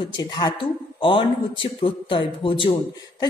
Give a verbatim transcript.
হচ্ছে ধাতু, অন হচ্ছে প্রত্যয়, ভোজন। তাই